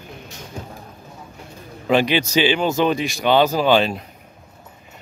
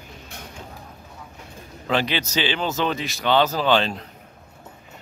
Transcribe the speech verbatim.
Und dann geht es hier immer so die Straßen rein.